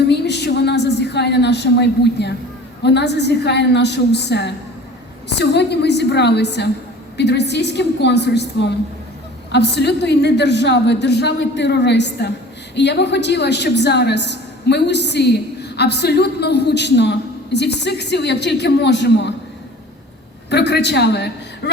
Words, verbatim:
Розуміємо, що вона зазіхає на наше майбутнє, вона зазіхає на наше усе. Сьогодні ми зібралися під російським консульством абсолютної не держави, держави-терориста. І я би хотіла, щоб зараз ми усі абсолютно гучно, зі всіх сил, як тільки можемо, прокричали: